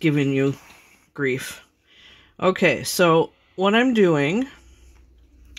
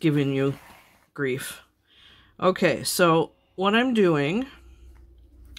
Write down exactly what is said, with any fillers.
giving you grief. Okay, so what I'm doing